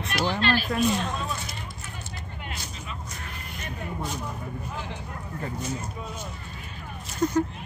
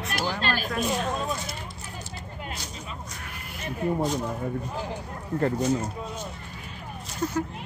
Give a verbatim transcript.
So why am I friend? You know more than I have. You got to go now.